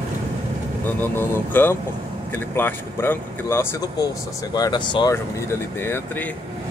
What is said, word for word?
no, no, no, no campo, aquele plástico branco, aquilo lá você não bolsa, você guarda soja, milho ali dentro e